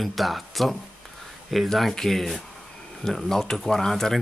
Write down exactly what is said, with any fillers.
intatto, ed anche l'otto quaranta era